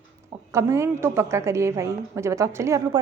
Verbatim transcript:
और कमेंट तो पक्का करिए भाई, मुझे बताओ। चलिए आप लोग